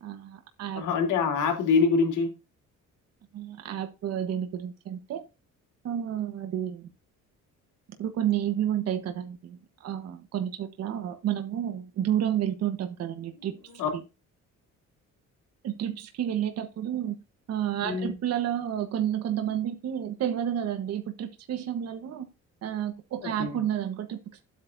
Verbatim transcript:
ఆహ్, యాప్ ఆహా! అంటే ఆ యాప్ దేని గురించి? ఆహ్, యాప్ దేని గురించంటే ఆహ్, అది ఇప్పుడు కొన్ని ఇవి ఉంటాయి కదండీ! ఆహ్, కొన్ని చోట్ల మనము దూరం వెళ్తూ ఉంటాం కదండీ ఆ! ట్రిప్స్‌కి. ట్రిప్స్‌కి వెళ్ళేటప్పుడు ఆహ్, ఆ హ్మ్. ట్రిప్పులలో కొన్ని కొంతమందికి తెలవదు గదండీ! ఇప్పుడు ట్రిప్స్ విషయంలలో ఆహ్, ఒక ఓకే. యాప్ ఉన్నదనుకో ట్రిప్‌కి